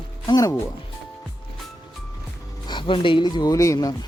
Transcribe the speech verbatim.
അങ്ങനെ പോവാം. അപ്പം ഡെയിലി ജോലി ചെയ്യുന്ന